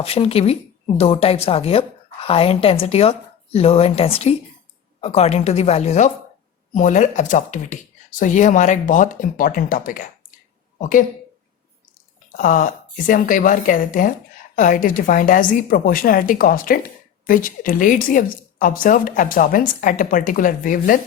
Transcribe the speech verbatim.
Option के भी दो टाइप्स आ गए अब, हाई इंटेंसिटी और low intensity according to the values of molar absorptivity. सो ये हमारा एक बहुत इंपॉर्टेंट टॉपिक है। Okay okay? uh, इसे हम कई बार कह देते हैं it is defined as the proportionality constant which relates the observed absorbance at a particular wavelength